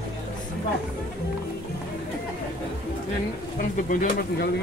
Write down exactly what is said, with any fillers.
Ini harus bergonjol bertenggal.